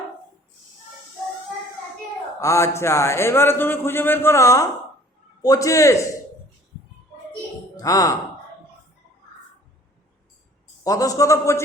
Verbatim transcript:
আচ্ছা, এবারে তুমি খুঁজে বের করো পঁচিশ। হ্যাঁ, কত কত পঁচিশ